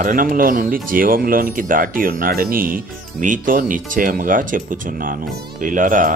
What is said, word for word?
మరణంలో నుండి జీవంలోనికి దాటి ఉన్నాడని మీతో నిశ్చయముగా చెప్పుచున్నాను. ప్రియులారా,